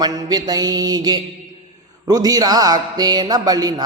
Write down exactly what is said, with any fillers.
ಮಣ್ವಿತೈಗೆ ರುಧಿರಾಕ್ತೇನ ಬಲಿನ